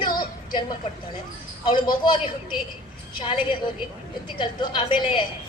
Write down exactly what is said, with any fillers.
ಜನ್ಮ ಕೊಡ್ತಾಳೆ. ಅವಳು ಮಗುವಾಗಿ ಹುಟ್ಟಿ ಶಾಲೆಗೆ ಹೋಗಿ ಬುತ್ತಿ ಕಲಿತು ಆಮೇಲೆ